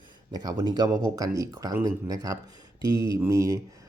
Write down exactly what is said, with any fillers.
นะครับวันนี้ก็มาพบกันอีกครั้งหนึ่งนะครับที่มี